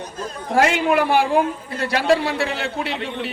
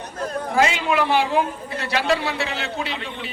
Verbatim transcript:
ரயில் மூலமாகவும் இந்த ஜந்தர் மந்திரில் கூடியிருக்கக்கூடிய